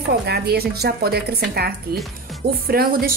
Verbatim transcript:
refogado, e a gente já pode acrescentar aqui o frango desfiado.